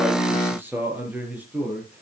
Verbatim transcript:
he saw under his door